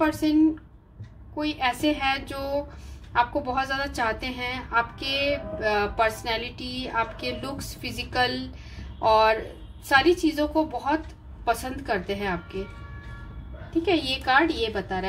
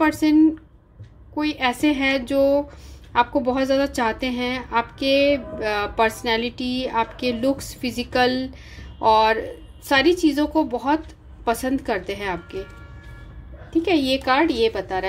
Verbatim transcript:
Person कोई ऐसे है जो आपको बहुत ज़्यादा चाहते हैं, आपके पर्सनैलिटी, आपके लुक्स, फिजिकल और सारी चीज़ों को बहुत पसंद करते हैं आपके। ठीक है, ये कार्ड ये बता रहा है।